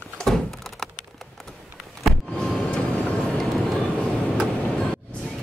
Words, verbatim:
(no speech)